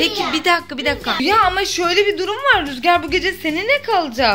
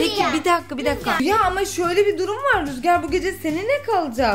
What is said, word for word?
Peki bir dakika bir dakika. Ya ama şöyle bir durum var Rüzgar, bu gece seninle kalacak.